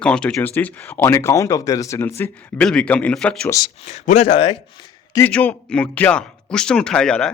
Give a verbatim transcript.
constituencies on account of their residency will become infructuous। बोला जा रहा है कि जो क्या क्वेश्चन उठाया जा रहा है